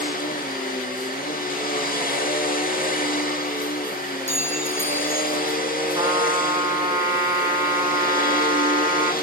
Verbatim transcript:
(no speech)